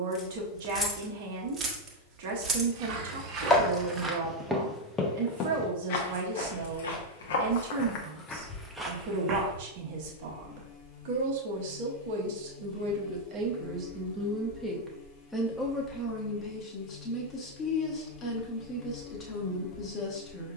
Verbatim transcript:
Lord took Jack in hand, dressed him from top to toe in broadcloth, and frills as white as snow, and turncoats, and put a watch in his fob. Girls wore silk waists embroidered with anchors in blue and pink, and overpowering impatience to make the speediest and completest atonement possessed her.